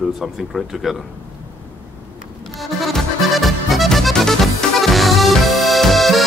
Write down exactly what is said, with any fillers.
build something great together.